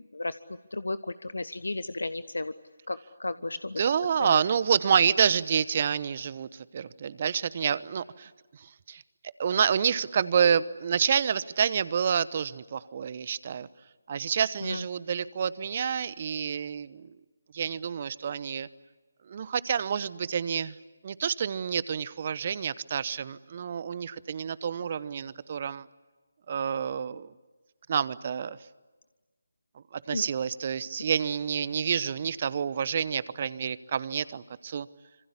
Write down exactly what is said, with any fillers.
раз в другой культурной среде или за границей? Вот как как бы, что бы ты Да, ну посоветовала? вот мои даже дети, они живут, во-первых, даль дальше от меня. Ну, э, у на у них как бы начальное воспитание было тоже неплохое, я считаю. А сейчас они Мгм. живут далеко от меня, и я не думаю, что они ну, хотя, может быть, они не то, что нет у них уважения к старшим, но у них это не на том уровне, на котором, э, к нам это М. относилось. То есть я не не не вижу в них того уважения, по крайней мере, ко мне, там, к отцу.